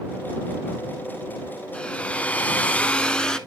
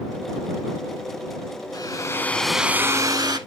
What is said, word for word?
(no speech)